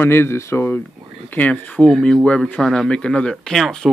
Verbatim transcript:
One is it, so you can't fool me, whoever trying to make another account. So